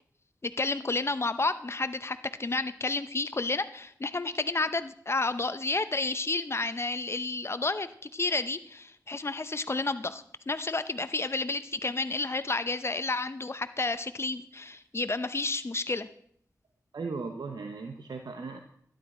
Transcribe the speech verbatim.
نتكلم كلنا مع بعض، نحدد حتى اجتماع نتكلم فيه كلنا ان احنا محتاجين عدد اعضاء زياده يشيل معانا القضايا الكتيره دي، بحيث ما نحسش كلنا بضغط. في نفس الوقت يبقى في افيلابيلتي كمان، اللي هيطلع اجازه اللي عنده حتى سيك ليف، يبقى ما فيش مشكله. ايوه والله، يعني انت شايفه انا